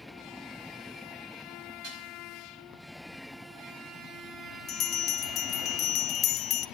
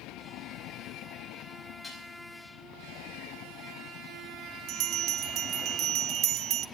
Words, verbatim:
(no speech)